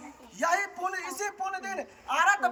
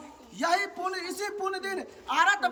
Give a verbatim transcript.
यही पुण्य इसी पुण्य दिन आरत